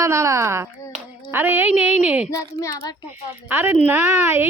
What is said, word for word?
দাঁড়া, আরে এই নে এই নে, আরে না এই